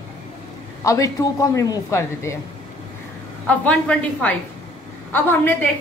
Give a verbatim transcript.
अब इस टू को हम रिमूव कर देते हैं। अब वन ट्वेंटी फाइव, अब हमने देख